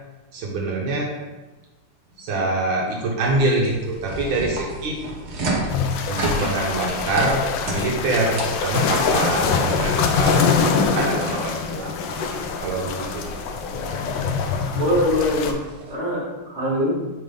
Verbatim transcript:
sebenarnya saya ikut andil gitu, tapi dari segi untuk bahan bakar militer boleh boleh karena hal ini